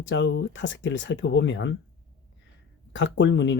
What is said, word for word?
자의 다섯 개를 살펴보면 각 골무늬는